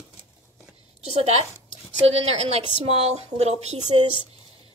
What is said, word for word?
just like that. So then they're in like small little pieces.